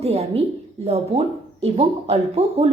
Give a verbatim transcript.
দিয়ে আমি লবণ এবং অল্প হলুদ